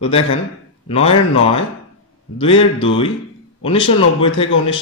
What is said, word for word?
তো দেখেন নয় এর নয়, দুই এর দুই, উনিশশো নব্বই থেকে উনিশশো